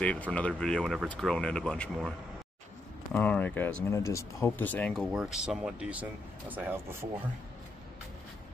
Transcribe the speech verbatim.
Save it for another video whenever it's grown in a bunch more. Alright guys, I'm gonna just hope this angle works somewhat decent, as I have before.